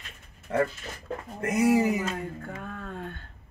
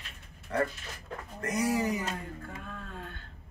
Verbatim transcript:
Oh, bam! My God.